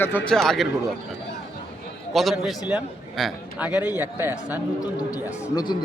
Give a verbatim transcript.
হচ্ছে আগের গরু আপনার কত বলেছিলাম? হ্যাঁ আগের এই একটাই আছে, নতুন দুটি আছে। নতুন